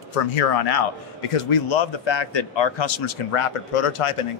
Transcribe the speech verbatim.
from here on out, because we love the fact that our customers can rapid prototype and then